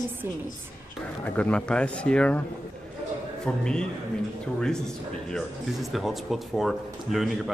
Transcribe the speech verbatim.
I got my pass here. For me, I mean, two reasons to be here. This is the hotspot for learning about